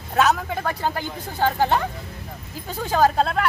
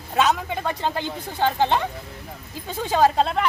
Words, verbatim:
రామంపేటకు వచ్చినాక ఇప్పి చూసే వరకల్లా ఇప్పి చూసే వరకల్లా